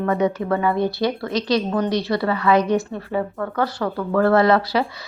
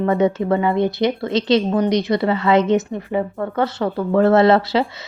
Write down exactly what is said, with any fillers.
મદદથી બનાવીએ છીએ। તો એક એક બૂંદી જો તમે હાઈ ગેસની ફ્લેમ પર કરશો તો બળવા લાગશે,